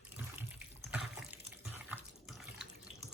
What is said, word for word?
(no speech)